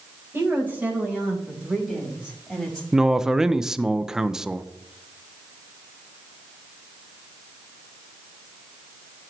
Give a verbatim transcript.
He rode steadily on for three days, and it's nor for any small council.